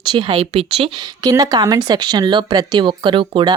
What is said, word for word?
hype ఇచ్చి కింద comment సెక్షన్లో ప్రతి ఒక్కరూ కూడా